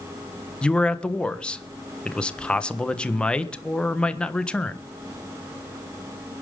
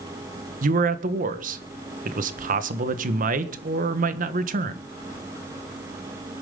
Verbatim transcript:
You were at the wars. It was possible that you might or might not return.